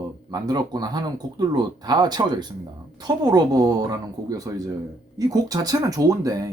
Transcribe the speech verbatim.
만들었구나 하는 곡들로 다 채워져 있습니다. 터보 러버라는 곡이어서 이제 이 곡 자체는 좋은데